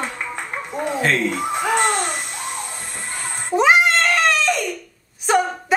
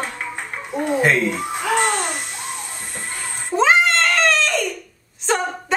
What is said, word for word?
Hey.